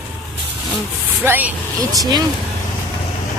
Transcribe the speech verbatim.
嗯 ，Fly 一清。